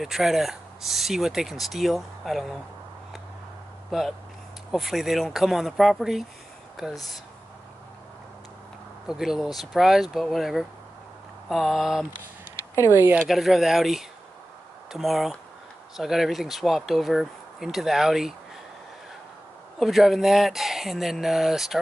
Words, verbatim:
to try to see what they can steal. I don't know, but hopefully they don't come on the property, because they'll get a little surprised, but whatever. Um, anyway, yeah, I gotta drive the Audi tomorrow, so I got everything swapped over into the Audi. I'll be driving that and then uh, start